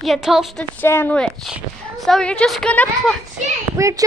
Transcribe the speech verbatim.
your toasted sandwich. So you're just gonna put, we're just